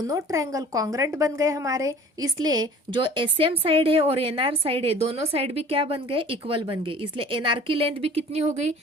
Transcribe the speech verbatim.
दोनों triangle congruent बन गए हमारे, इसलिए जो एसएम साइड है और एनआर साइड है दोनों साइड भी क्या बन गए, इक्वल बन गए। इसलिए एनआर की लेंथ भी कितनी हो गई,